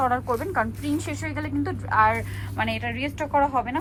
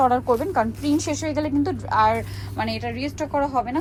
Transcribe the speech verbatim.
Order করবেন, কারণ print শেষ হয়ে গেলে কিন্তু আর মানে এটা রিস্টক করা হবে না।